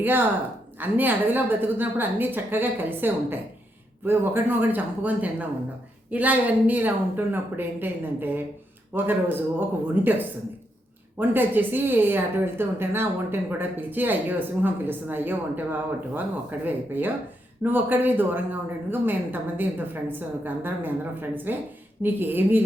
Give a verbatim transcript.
ఇక అన్నీ అడవిలో బతుకుతున్నప్పుడు అన్నీ చక్కగా కలిసే ఉంటాయి, ఒకటినొకటి చంపుకొని తినడం ఉండవు. ఇలా ఇవన్నీ ఇలా ఉంటున్నప్పుడు ఏంటైందంటే ఒకరోజు ఒక ఒంటె వస్తుంది. ఒంటె వచ్చేసి అటు వెళ్తూ ఉంటేనే ఆ ఒంటెని కూడా పిలిచి, అయ్యో సింహం పిలుస్తుంది, అయ్యో ఒంటెవా ఒంటెవా నువ్వు ఒక్కడివి అయిపోయావు, నువ్వు ఒక్కడివి దూరంగా ఉండేందుకు మేము ఇంతమంది ఇంత ఫ్రెండ్స్ అందరం మీ అందరం ఫ్రెండ్స్వే, నీకు ఏమీ